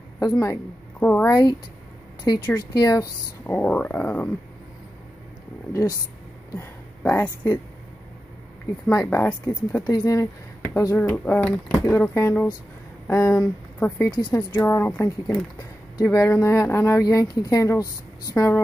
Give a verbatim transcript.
Those make great teacher's gifts, or um, just basket. You can make baskets and put these in it. Those are um, cute little candles. Um, for fifty cents a jar, I don't think you can do better than that. I know Yankee candles smell really